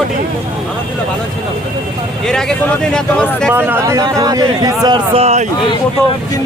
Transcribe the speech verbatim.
এর আগে কোনোদিন এত মাছ দেখছেন?